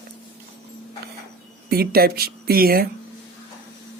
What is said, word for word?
P type P है,